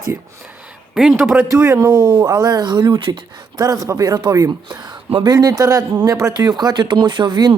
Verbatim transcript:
Він то працює, ну, але глючить. Зараз розповім. Мобільний інтернет не працює в хаті, тому що він